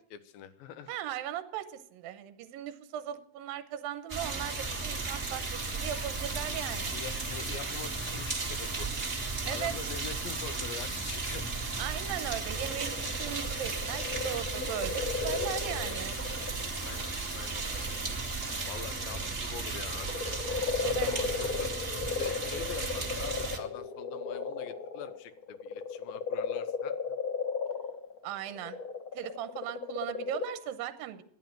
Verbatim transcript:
hepsini. He, hayvanat bahçesinde. Hani bizim nüfus azalıp bunlar kazandı mı onlar da bizim inşaat bahçesinde yapabilirler yani. Yapmak evet. Aynen öyle. Yemeği içtiğimizi bekler. Bir de olsa böyle güzeller yani. Vallahi şanslı gibi olur ya. Evet. Sağdan soldan maymun da getirdiler bir şekilde bir iletişim ağı kurarlarsa. Aynen. Telefon falan kullanabiliyorlarsa zaten